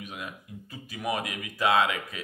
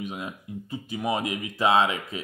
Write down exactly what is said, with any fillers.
bisogna in tutti i modi evitare che